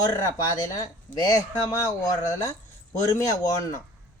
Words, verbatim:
ஓடுற பாதையில் வேகமாக ஓடுறதுல பொறுமையாக ஓடணும்.